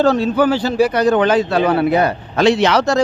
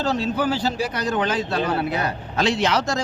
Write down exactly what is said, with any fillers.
ಒಂದು ಇನ್ಫಾರ್ಮೇಶನ್ ಬೇಕಾಗಿರೋ ಒಳ್ಳೆದಿತ್ತಲ್ವಾ ನನಗೆ. ಅಲ್ಲ ಇದು ಯಾವ ಥರ